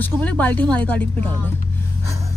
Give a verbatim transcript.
उसको बोले बाल्टी हमारी गाड़ी पे डाल दे।